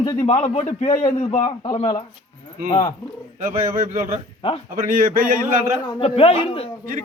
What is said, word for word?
சத்தி மாலை போட்டு பேய் எழுந்துப்பா தலை மேல. சொல்றேன் அப்புறம் நீ பேய் இல்லன்ற பேய் இருந்து